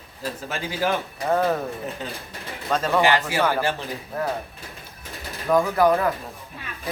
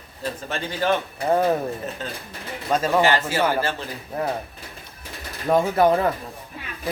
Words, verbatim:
เออสบายดีพี่น้องเออมาแต่มาหอดคนมาแล้วเออรอคือเก่าเนาะ